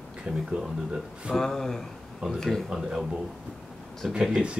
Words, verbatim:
chemical under the foot, ah, on, okay. the, on the elbow. The cat hates it.